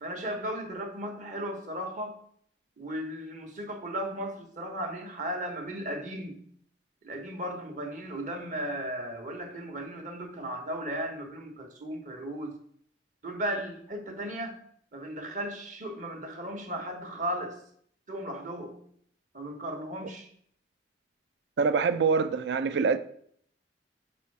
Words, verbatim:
فانا شايف جوده الراب في مصر حلوه الصراحه. والموسيقى كلها في مصر الصراحه عاملين حاله ما بين القديم. القديم برضه المغنيين القدام، آه، بقول لك ايه، المغنيين القدام دول كانوا عتاوله يعني، ما بين ام كلثوم، فيروز، دول بقى الحته تانيه. ما بندخلش ما بندخلهمش مع حد خالص، سيبهم لوحدهم، ما بنقارنهمش. انا بحب وردة يعني في القديم.